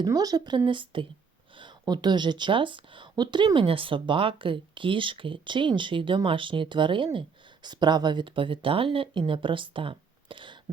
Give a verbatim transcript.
може принести. У той же час утримання собаки, кішки чи іншої домашньої тварини – справа відповідальна і непроста.